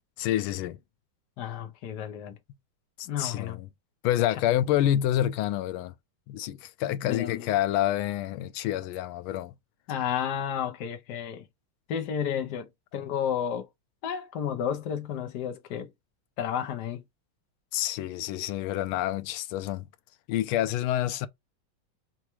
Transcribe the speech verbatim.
Sí, sí, sí. Ah, ok, dale, dale. No, Sí. bueno, Pues acá hay un chévere. pueblito cercano, pero sí, ca- ¿De casi que queda dónde? al lado de Chía se llama, pero Ah, ok, ok. Sí, sí, Bre, yo tengo ah, como dos, tres conocidos que trabajan ahí. sí, sí, sí, pero nada, muy chistoso. ¿Y qué haces más?